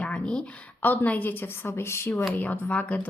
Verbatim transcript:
Yani odnajdziecie w sobie siłę i odwagę do